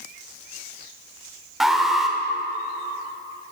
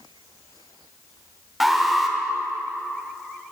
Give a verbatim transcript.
(no speech)